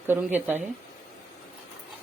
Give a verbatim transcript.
करून घेत आहे.